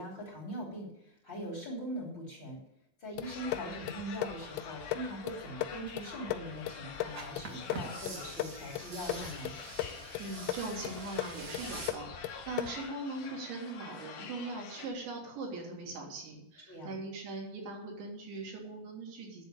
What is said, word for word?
和糖尿病，还有肾功能不全。在医生调整用药的时候，通常会怎么根据肾功能的情况来选药或者是调制药物呢？嗯，这种情况呢也是有的。那肾功能不全的老人用药确实要特别特别小心。那医生一般会根据肾功能的具体